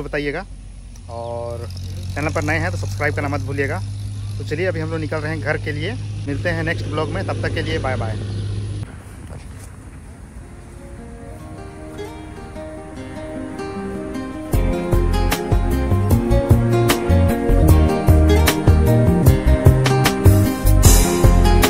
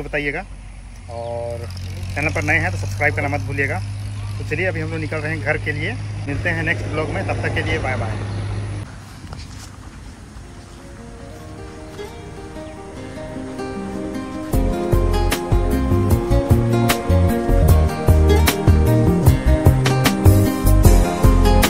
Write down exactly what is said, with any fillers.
बताइएगा, और चैनल पर नए हैं तो सब्सक्राइब करना मत भूलिएगा। तो चलिए अभी हम लोग निकल रहे हैं घर के लिए, मिलते हैं नेक्स्ट ब्लॉग में, तब तक के लिए बाय बाय।